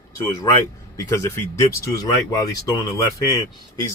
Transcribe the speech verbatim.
to his right, because if he dips to his right while he's throwing the left hand, he's